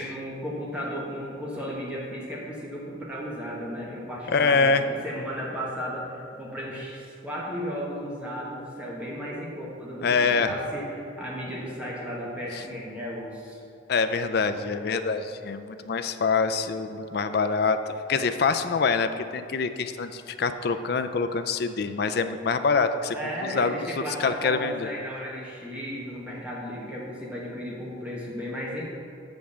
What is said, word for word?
No computador com console e mídia física é possível comprar usado, né? Eu particularmente, é... semana passada, comprei uns quatro jogos usados, saiu bem mais em conta quando eu é... a mídia do site lá da P S N, né? Os... É verdade, é verdade. É muito mais fácil, muito mais barato. Quer dizer, fácil não é, né? Porque tem aquele questão de ficar trocando e colocando C D, mas é muito mais barato, porque você compra usado, os outros caras querem vender. No Mercado Livre que é possível adquirir por preço bem mais em